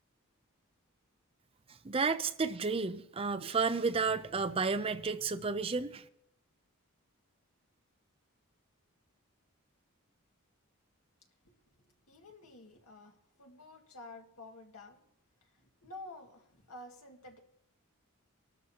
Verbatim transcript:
That's the dream. Uh, fun without uh, biometric supervision. Even the uh, footboards are powered down. No uh, synthetic